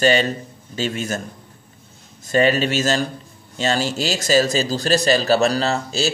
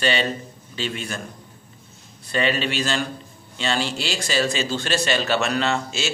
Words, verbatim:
Cell division. Cell division यानी एक cell से दूसरे सेल का बनना, एक